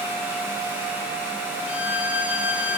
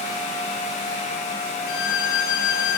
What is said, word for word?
(no speech)